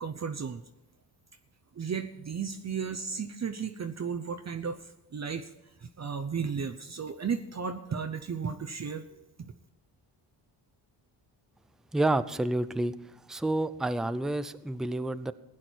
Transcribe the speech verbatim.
comfort zones. Yet these fears secretly control what kind of life uh, we live. So, any thought uh, that you want to share? Yeah, absolutely. So I always believed that